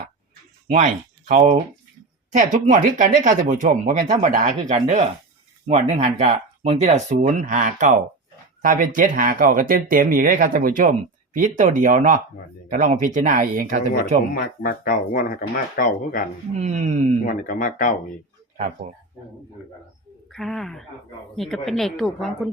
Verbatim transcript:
ง่ายเขาแทบทุกงวดที่กันได้อครับท่านผู้ชมว่าเป็นธรรมดาคือกันเด้องวดหนึ่งหันกะบางทีละศูนย์หาเก้าถ้าเป็นเจ็ดหาเก้าก็เต็มเต็มอีกเลยครับท่านผู้ชมพิษตัวเดียวเนาะก็ลองมาพิจารณาเองครับท่านผู้ชมมากมากเก้างวดกับมากเก้าคือกันอืมงวดนี้ก็มากเก้าอีกครับผมค่ะนี่ก็เป็นเลขถูกของคุณ